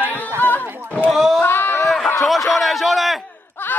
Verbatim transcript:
โชว์โชว์เลยโชว์เลย